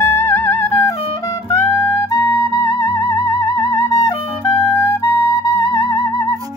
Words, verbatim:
(no speech)